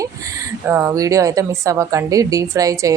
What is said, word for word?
Video అయితే miss అవ్వకండి. Deep fry చే